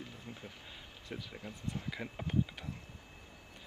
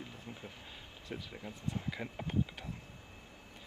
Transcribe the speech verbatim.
lassen können. Das hätte der ganzen Sache keinen Abbruch getan.